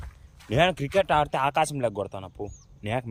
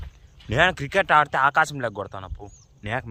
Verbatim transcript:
నేను క్రికెట్ ఆడితే ఆకాశంలోకి కొడతాను అప్పు. నేను